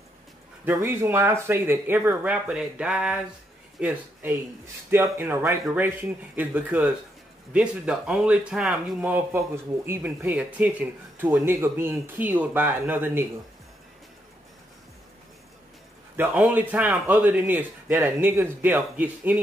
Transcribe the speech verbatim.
The reason why I say that every rapper that dies is a step in the right direction is because this is the only time you motherfuckers will even pay attention to a nigga being killed by another nigga. The only time other than this that a nigga's death gets any